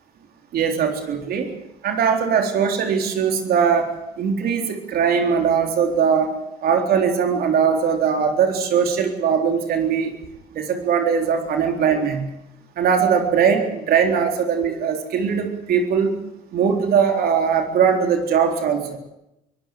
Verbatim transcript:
Yes, absolutely. And also the social issues, the increased crime and also the alcoholism and also the other social problems can be disadvantages of unemployment. And also the brain drain also the uh, skilled people move to the uh, abroad to the jobs also